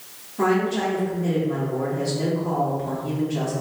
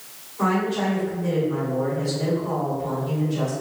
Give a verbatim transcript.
Crime which I have committed, my lord, has no call upon human justice.